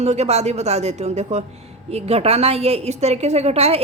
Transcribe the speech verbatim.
के बाद ही बता देती हूँ। देखो ये घटाना ये इस तरीके से घटा है।